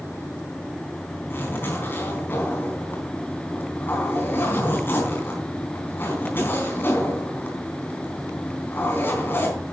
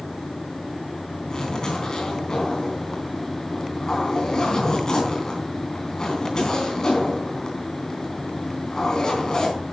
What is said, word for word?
(no speech)